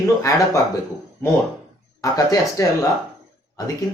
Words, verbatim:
ಇನ್ನು add up ಆಗಬೇಕು more. ಆ ಕತೆ ಅಷ್ಟೇ ಅಲ್ಲ, ಅದಕ್ಕಿಂತ